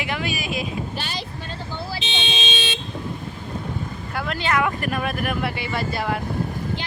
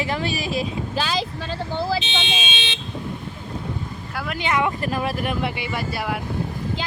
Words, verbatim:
ગમી જઈએ ગાઈસ, મને તો બહુ જ ગમે. ખબર નહીં આ વખતે નવરાત્રિમાં કઈ બાજુ જવાનું.